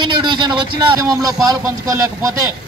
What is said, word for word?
division వచ్చిన ఉద్యమంలో పాలు పంచుకోలేకపోతే